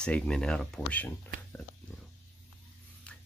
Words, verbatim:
segment out a portion. Uh, you know.